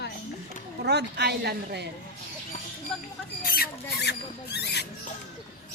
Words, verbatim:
Rhode Island red. Ibag mo kasi yung bagdadi, nababag yun.